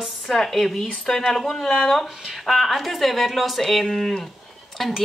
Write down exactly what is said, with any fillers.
he visto en algún lado. Uh, antes de verlos en, en